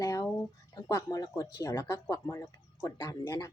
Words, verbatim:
แล้วทั้งกวักมรกตเขียวแล้วก็กวักมรกตดำเนี่ยนะ